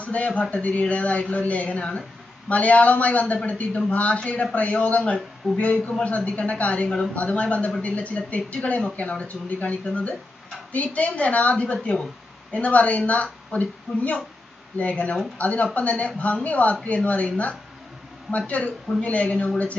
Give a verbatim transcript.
വാസുദേവ ഭട്ടതിരിയുടേതായിട്ടുള്ള ഒരു ലേഖനമാണ്. മലയാളവുമായി ബന്ധപ്പെടുത്തിയിട്ടും ഭാഷയുടെ പ്രയോഗങ്ങൾ ഉപയോഗിക്കുമ്പോൾ ശ്രദ്ധിക്കേണ്ട കാര്യങ്ങളും അതുമായി ബന്ധപ്പെട്ടിട്ടുള്ള ചില തെറ്റുകളെയും ഒക്കെയാണ് അവിടെ ചൂണ്ടിക്കാണിക്കുന്നത്. തീറ്റയും ജനാധിപത്യവും എന്ന് പറയുന്ന ഒരു കുഞ്ഞു ലേഖനവും അതിനൊപ്പം തന്നെ ഭംഗി വാക്ക് എന്ന് പറയുന്ന മറ്റൊരു കുഞ്ഞു ലേഖനവും കൂടെ